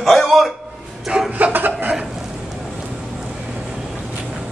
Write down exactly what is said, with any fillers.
How you want it? John. All right.